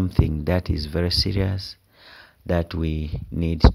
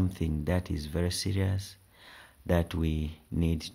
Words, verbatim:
something that is very serious that we need